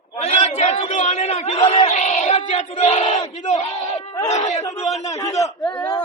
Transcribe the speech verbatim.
ચેચુડો આને નાખી દો લે ચેચુડો આને નાખી દો ચેચુડો આને નાખી દો